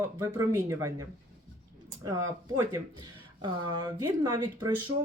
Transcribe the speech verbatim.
випромінювання. Потім він навіть пройшов